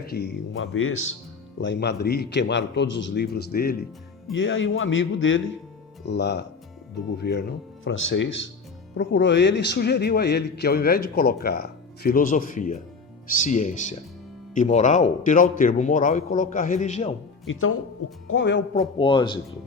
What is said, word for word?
que uma vez, lá em Madrid, queimaram todos os livros dele, e aí um amigo dele, lá do governo francês, procurou ele e sugeriu a ele que, ao invés de colocar filosofia, ciência e moral, tirar o termo moral e colocar religião. Então, qual é o propósito